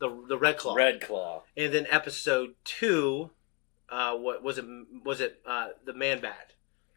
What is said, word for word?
the the Red Claw. Red Claw. And then episode two, uh, what was it? Was it uh, the Man Bat?